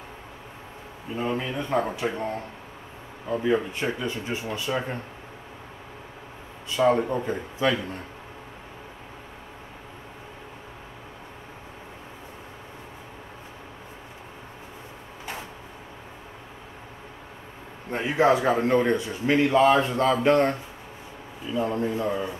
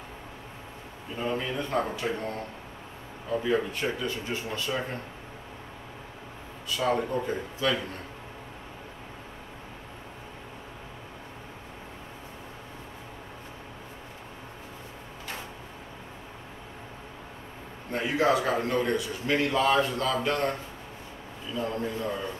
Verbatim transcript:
You know what I mean? It's not going to take long. I'll be able to check this in just one second. Solid. Okay. Thank you, man. Now, you guys got to know this. As many lives as I've done, you know what I mean? Uh,